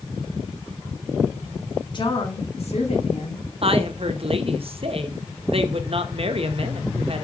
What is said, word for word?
John, the servant man, I have heard ladies say they would not marry a man who had